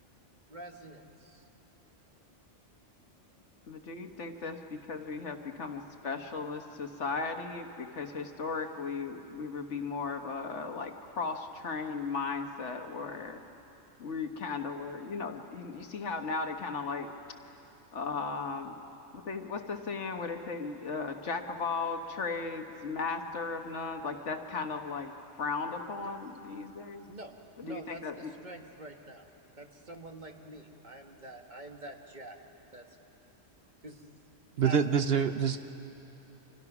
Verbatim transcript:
residents. Do you think that's because we have become a specialist society? Because historically we would be more of a like cross-trained mindset where we kind of were, you know, you, you see how now they kind of like, uh, what they, what's the saying where they say, uh, jack of all trades, master of none, like that's kind of like frowned upon these days? No, do no, you think that's, that's the strength right now. That's someone like me. I'm that, I'm that jack. That's, because... But this, this, this,